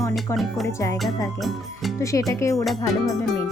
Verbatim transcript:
অনেক অনেক করে জায়গা থাকে, তো সেটাকে ওরা ভালোভাবে মেনটেন